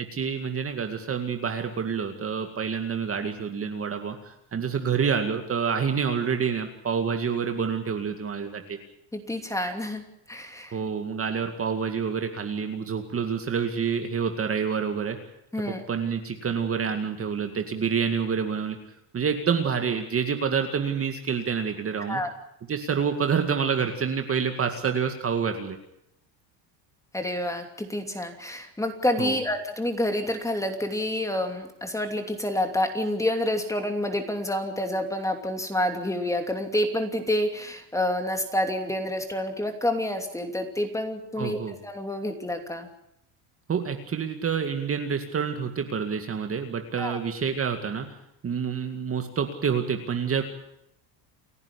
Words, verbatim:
त्याची म्हणजे नाही का जसं मी बाहेर पडलो, तर पहिल्यांदा मी गाडी शोधली आणि वडापाव आणि जसं घरी आलो, तर आईने ऑलरेडी ना पावभाजी वगैरे बनवून ठेवली होती माझ्यासाठी. किती छान. हो, मग आल्यावर पावभाजी वगैरे खाल्ली. मग झोपलो दुसऱ्या दिवशी हे होतं रविवार वगैरे, तर हं. पप्पांनी चिकन वगैरे आणून ठेवलं. त्याची बिर्याणी वगैरे बनवली. म्हणजे एकदम भारी. जे, जे पदार्थ मी मिस केलते ना तिकडे राहून, हां. ते सर्व पदार्थ मला घरच्यांनी पहिले पाच सहा दिवस खाऊ घातले. अरे वाह! किती छान. मग कधी हो. आता तुम्ही घरी तर खाल्लात, कधी अ, असं वाटलं की चला आता इंडियन रेस्टॉरंटमध्ये पण जाऊन त्याचा पण आपण स्वाद घेऊया, कारण ते पण तिथे अ, नसतात इंडियन रेस्टॉरंट किंवा कमी असतील, तर ते पण हो, तुम्ही हो. त्याचा अनुभव घेतला का? हो, ॲक्चुअली तिथं इंडियन रेस्टॉरंट होते परदेशामध्ये. बट अ, हां. विषय काय होता ना, मोस्ट ऑफ ते होते पंजाब